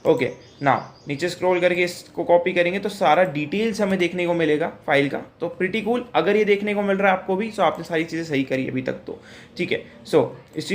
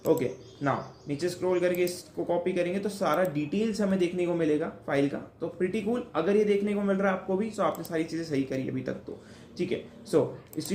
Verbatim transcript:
Okay now नीचे scroll करके इसको कॉपी करेंगे तो सारा डिटेल्स हमें देखने को मिलेगा फाइल का, तो प्रिटी कूल। अगर ये देखने को मिल रहा है आपको भी, सो आपने सारी चीज़ें सही करी अभी तक तो ठीक है। सो इस